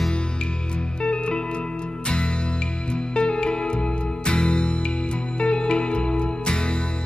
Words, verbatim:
(no speech)